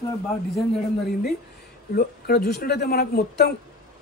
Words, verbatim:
బాగా డిజైన్ చేయడం జరిగింది. ఇక్కడ చూసినట్టయితే మనకు మొత్తం